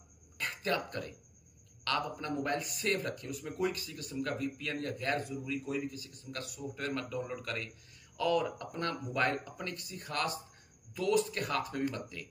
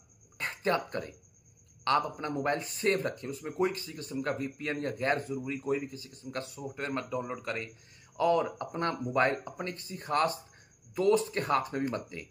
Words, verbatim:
एहतियात करें, आप अपना मोबाइल सेव रखें, उसमें कोई किसी किस्म का वीपीएन या गैर जरूरी कोई भी किसी किस्म का सॉफ्टवेयर मत डाउनलोड करें और अपना मोबाइल अपने किसी खास दोस्त के हाथ में भी मत दें।